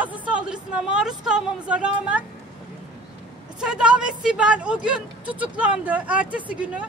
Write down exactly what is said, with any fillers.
Gazlı saldırısına maruz kalmamıza rağmen Seda ve Sibel o gün tutuklandı, ertesi günü.